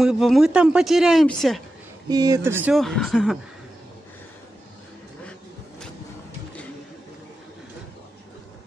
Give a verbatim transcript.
Мы, мы там потеряемся. И это все.